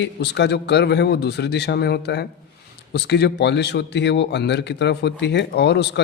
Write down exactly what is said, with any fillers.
उसका जो कर्व है वो दूसरी दिशा में होता है, उसकी जो पॉलिश होती है वो अंदर की तरफ होती है और उसका